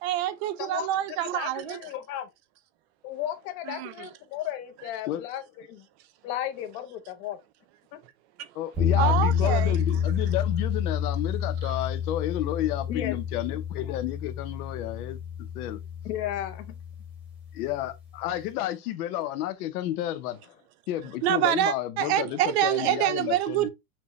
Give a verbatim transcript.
Eh, che ce l'hanno il canale. Walk Canada tomorrow is uh, Black Friday, but walk. Oh, yeah, because I did them using it America, so it's a lawyer, Pinham Channel, and you can lawyer sell. Yeah. Yeah, I get I keep below and I can't tell, but yeah, no, but it is a very good.